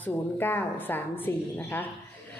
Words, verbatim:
ศูนย์เก้าสามสี่นะคะ